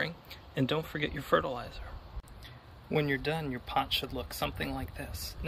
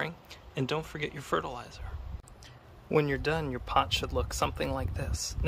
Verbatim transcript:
And don't forget your fertilizer. When you're done, your pot should look something like this.